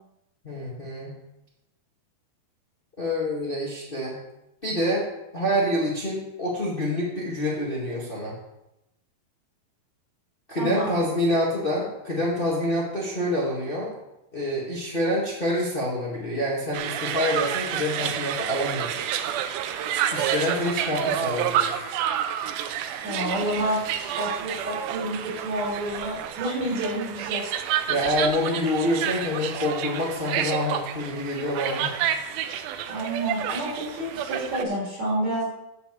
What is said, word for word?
Hı hı. Öyle işte. Bir de her yıl için otuz günlük bir ücret ödeniyor sana. Kıdem Tamam. tazminatı da kıdem tazminatı da şöyle alınıyor. E, işveren çıkarırsa alınabiliyor. Yani sen istifa edersen kıdem tazminatı alamıyorsun. İşveren seni çıkartırsa alabiliyor. Tamam, o zaman farklı farklı bir durum olduğunda mobbinge uğrayacağız. Ya eğer mobbinge uğruyorsan kendini kovdurmak sana daha mantıklı gibi geliyor bana. Aynen. Ama peki şey söyleyeceğim, şu an biraz